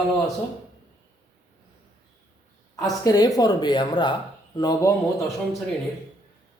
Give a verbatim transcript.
ভালো আছো। আজকের এই পর্বে আমরা নবম ও দশম শ্রেণীর